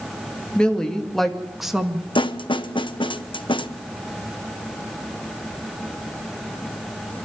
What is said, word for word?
milli, like some